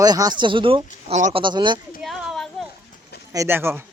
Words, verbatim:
ওই হাসছে শুধু আমার কথা শুনে। এই দেখো